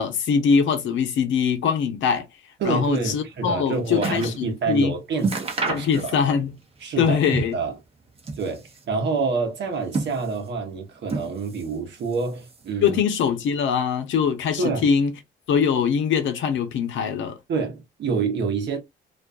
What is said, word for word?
呃 C D 或者 V C D 光影带，然后之后就开始听 M P 三，对的，对。然后再往下的话，你可能比如说，嗯，就听手机了啊，就开始听所有音乐的串流平台了。对，有有一些。